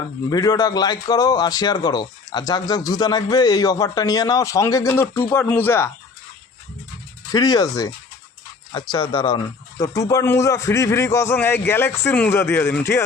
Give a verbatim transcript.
ভিডিওটা লাইক করো আর শেয়ার করো, আর যাক যাক জুতা লাগবে এই অফারটা নিয়ে নাও। সঙ্গে কিন্তু টু পার্ট মোজা ফ্রি আছে। আচ্ছা দাঁড়ান, তো টু পার্ট মোজা ফ্রি ফ্রি কসং এই গ্যালাক্সির মোজা দিয়ে দিন, ঠিক আছে।